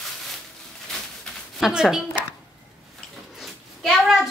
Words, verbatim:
আচ্ছা তিনটা কেওড়া